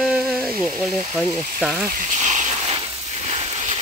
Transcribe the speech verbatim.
Nya boleh kanya sah.